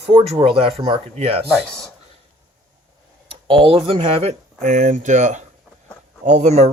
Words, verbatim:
Forge World aftermarket, yes. Nice. All of them have it, and uh, all of them are